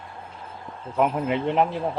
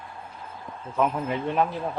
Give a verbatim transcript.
ของคนก็อยู่น้ำอยู่นะ